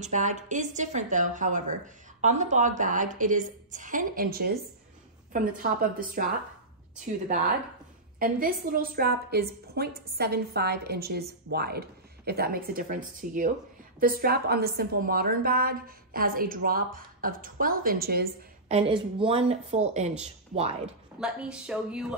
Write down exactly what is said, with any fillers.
bag is different though, however. On the Bog bag, it is ten inches from the top of the strap to the bag. And this little strap is zero point seven five inches wide, if that makes a difference to you. The strap on the Simple Modern bag has a drop of twelve inches and is one full inch wide. Let me show you